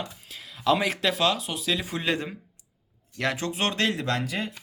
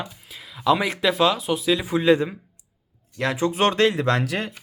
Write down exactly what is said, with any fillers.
Ama ilk defa sosyali fullledim. Yani çok zor değildi bence.